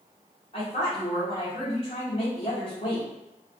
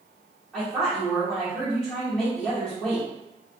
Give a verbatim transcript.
I thought you were when I heard you trying to make the others wait.